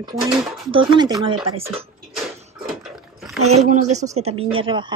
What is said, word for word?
dos noventa y nueve parece. Hay algunos de estos que también ya rebajaron.